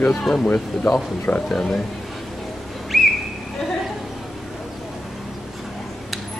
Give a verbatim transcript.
Go swim with the dolphins right down there.